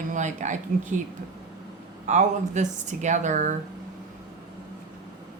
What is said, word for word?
like I can keep all of this together